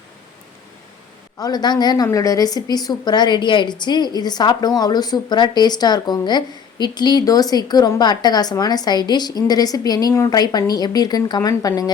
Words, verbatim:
அவ்வளோதாங்க, நம்மளோட ரெசிபி சூப்பராக ரெடி ஆகிடுச்சு. இது சாப்பிடவும் அவ்வளோ சூப்பராக டேஸ்ட்டாக இருக்குங்க. இட்லி தோசைக்கு ரொம்ப அட்டகாசமான சைட் டிஷ். இந்த ரெசிபியை நீங்களும் ட்ரை பண்ணி எப்படி இருக்குன்னு கமெண்ட் பண்ணுங்கள்.